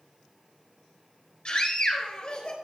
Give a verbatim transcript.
(no speech)